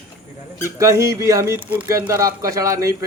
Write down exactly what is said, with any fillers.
कि कहीं भी हमीदपुर के अंदर आपका छड़ा नहीं